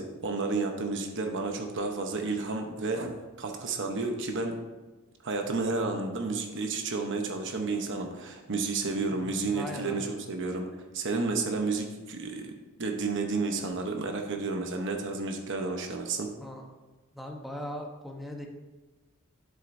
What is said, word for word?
onların yaptığı müzikler bana çok daha fazla ilham ve katkı sağlıyor ki ben hayatımın her anında müzikle iç içe olmaya çalışan bir insanım. Müziği seviyorum, müziğin Aynen etkilerini öyle. çok seviyorum. Senin mesela müzik e, dinlediğin insanları merak ediyorum. Mesela ne tarz müziklerden hoşlanırsın? Ha. Abi bayağı konuya